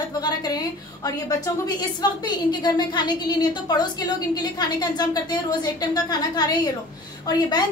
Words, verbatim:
वगैरह करें। और ये बच्चों को भी इस वक्त भी इनके घर में खाने के लिए नहीं है तो पड़ोस के लोग इनके लिए खाने का इंतजाम करते हैं, रोज एक टाइम का खाना खा रहे हैं ये लोग। और ये बहन